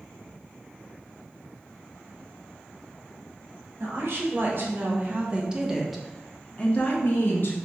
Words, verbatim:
Now, I should like to know how they did it, and I need